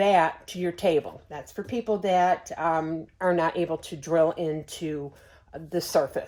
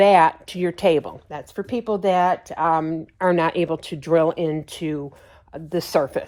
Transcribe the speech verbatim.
that to your table. That's for people that um, are not able to drill into the surface.